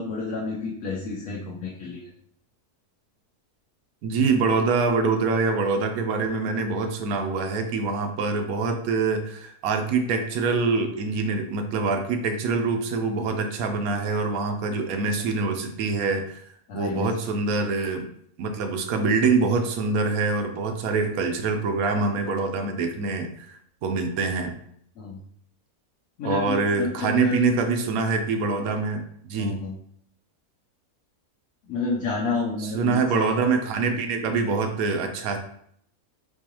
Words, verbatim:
वडोदरा में भी प्लेसेस है घूमने के लिए। जी, बड़ौदा वडोदरा या बड़ौदा के बारे में मैंने बहुत सुना हुआ है कि वहाँ पर बहुत आर्किटेक्चरल इंजीनियर, मतलब आर्किटेक्चरल रूप से वो बहुत अच्छा बना है। और वहाँ का जो एम एस यूनिवर्सिटी है हाँ, वो बहुत एम एस। सुंदर, मतलब उसका बिल्डिंग बहुत सुंदर है और बहुत सारे कल्चरल प्रोग्राम हमें बड़ौदा में देखने को मिलते हैं। हाँ, मैं अभी और जब खाने मैं पीने का भी सुना है कि बड़ौदा में, जी, हाँ हाँ, मतलब जाना हूँ मैं सुना है उनसे। बड़ौदा में खाने पीने का भी बहुत अच्छा है।